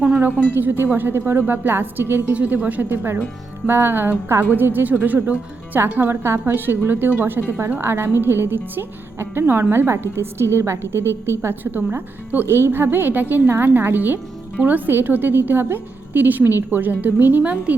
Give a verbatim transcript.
কোনো রকম কিছুতে বসাতে পারো, বা প্লাস্টিকের কিছুতে বসাতে পারো, বা কাগজের যে ছোট ছোট চা খাওয়ার কাপ হয় সেগুলোতেও বসাতে পারো। আর আমি ঢেলে দিচ্ছি একটা নর্মাল বাটিতে, স্টিলের বাটিতে, দেখতেই পাচ্ছ তোমরা। তো এইভাবে এটাকে না নাড়িয়ে পুরো সেট হতে দিতে হবে তিরিশ মিনিট পর্যন্ত, মিনিমাম